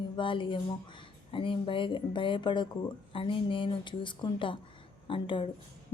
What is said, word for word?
ఇవ్వాలి ఏమో అని భయ భయపడకు అని నేను చూసుకుంటా అంటాడు.